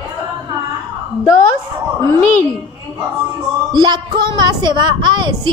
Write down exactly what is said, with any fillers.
dos mil. La coma se va a decir